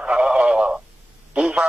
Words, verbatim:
Uh, we found